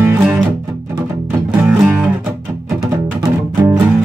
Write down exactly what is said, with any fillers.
(no speech)